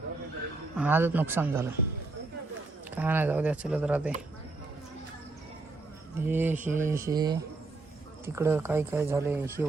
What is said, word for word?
आजच नुकसान झालं. काय नाही, जाऊ द्या, चलत राहते. हे हे हे तिकडं काय काय झाले हे